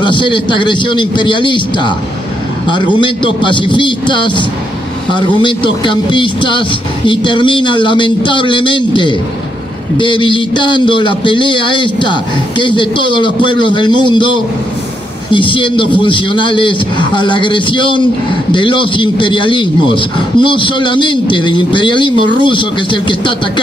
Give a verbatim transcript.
hacer esta agresión imperialista. Argumentos pacifistas, argumentos campistas, y terminan lamentablemente debilitando la pelea esta que es de todos los pueblos del mundo y siendo funcionales a la agresión de los imperialismos, no solamente del imperialismo ruso, que es el que está atacando